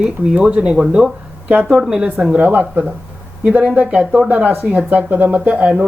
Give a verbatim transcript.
ವಿಯೋಜನೆಗೊಂಡು cathode ಮೇಲೆ ಸಂಗ್ರಹವಾಗ್ತದೆ. ಇದರಿಂದ ಕ್ಯಾಥೋಡ್ನ ರಾಶಿ ಹೆಚ್ಚಾಗ್ತದೆ ಮತ್ತು ಆ್ಯನೋಡ್